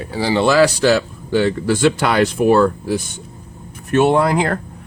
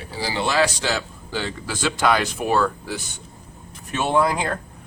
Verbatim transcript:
And then the last step, the, the zip ties for this fuel line here.